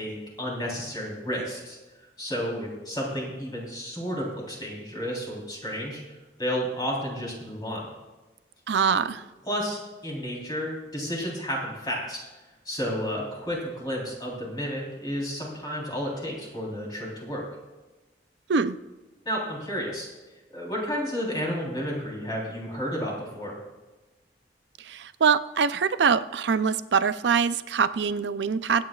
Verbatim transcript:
take unnecessary risks. So if something even sort of looks dangerous or strange, they'll often just move on. Ah. Plus, in nature, decisions happen fast. So a quick glimpse of the mimic is sometimes all it takes for the trick to work. Hmm. Now, I'm curious, uh, what kinds of animal mimicry have you heard about before? Well, I've heard about harmless butterflies copying the wing pat